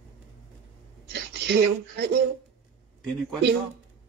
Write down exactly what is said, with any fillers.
Tiene un año. ¿Tiene cuánto?